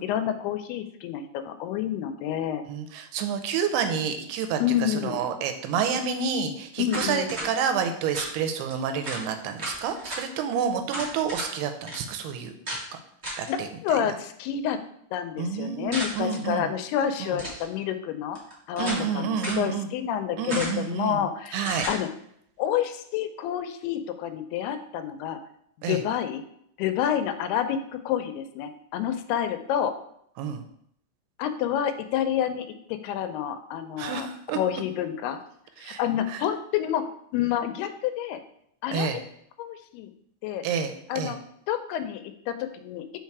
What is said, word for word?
いろんなコーヒー好きな人が多いので。うん、そのキューバに、キューバっうていうか、そん。の、えっと、マイアミに引っ越されうんうん。てから割とエスプレッソを飲まれるようになったんですか？それとも、もともとお好きだったんですか？そういう、なんか、ラテみたいな。前は好きだったんうーですよね、ん、うんうん。昔から。あの、シュワシュワうん。したミルクのうん泡とかもすごい好うんうんうん。きなんだうんけれどうんうん。も、はい。あの、美味しいコーヒーとかに出会ったのが、ドゥええ。バイドゥバイのアラビックコーヒーですね。あのスタイルとうん。あとはイタリアに行ってからの、あの、コーヒー文化。あの、ほんとにもう真逆で、アラビックええ。コーヒーって、ええ、あの、ええ。どっかに行った時に、い